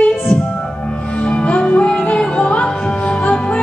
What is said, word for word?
Of where they walk, of where